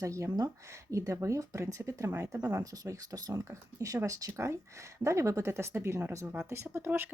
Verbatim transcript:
взаємно і де ви, в принципі, тримаєте баланс у своїх стосунках. І що вас чекає? Далі ви будете стабільно розвиватися потрошки,